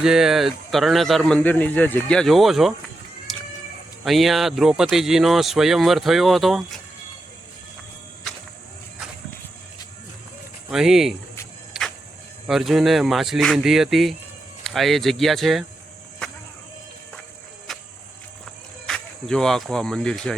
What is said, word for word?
જે તરણેતર મંદિરની જે જગ્યા જોવો છો, અહીંયા દ્રૌપદીજીનો સ્વયંવર થયો હતો. અહીં અર્જુને માછલી વીંધી હતી. આ એ જગ્યા છે. જો આખું આ મંદિર છે.